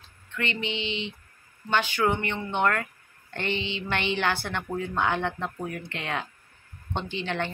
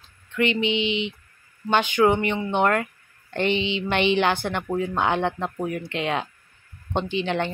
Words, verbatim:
creamy mushroom, yung Knorr, ay may lasa na po yun, maalat na po yun, kaya konti na lang